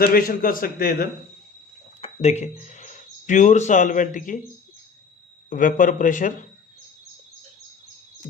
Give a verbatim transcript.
observation कर सकते हैं इधर, देखिए प्योर सॉल्वेंट की वेपर प्रेशर